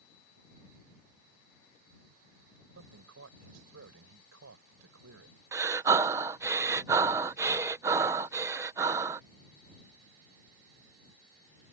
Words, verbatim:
Something caught in his throat and he coughed to clear it.